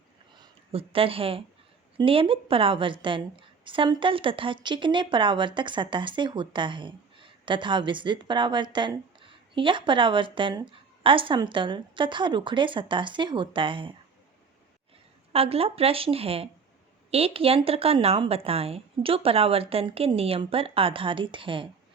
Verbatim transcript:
उत्तर है नियमित परावर्तन समतल तथा चिकने परावर्तक सतह से होता है तथा विसरित परावर्तन यह परावर्तन असमतल तथा रुखड़े सतह से होता है। अगला प्रश्न है एक यंत्र का नाम बताएं जो परावर्तन के नियम पर आधारित है